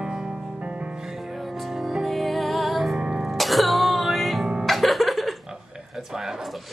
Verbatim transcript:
Okay, that's fine. I messed up.